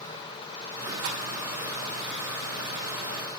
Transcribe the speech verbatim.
(no speech)